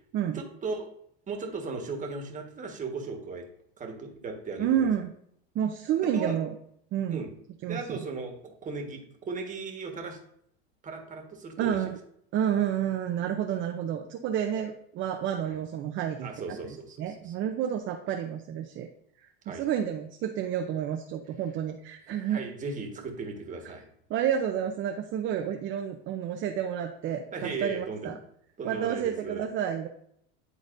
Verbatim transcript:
ちょっと、もうちょっとその塩加減をしなってたら塩コショウを加え、軽くやってあげてください。もうすぐにでも。うん。で、あとその小ネギ、小ネギを垂らし、パラパラっとすると美味しいです。うんうんうん、なるほどなるほど。そこでね、和、和の要素も入るって感じですね。なるほど、さっぱりもするし。すぐにでも作ってみようと思います、ちょっと本当に。はい、ぜひ作ってみてください。ありがとうございます。なんかすごいいろんなの教えてもらって助かりました。また教えてください。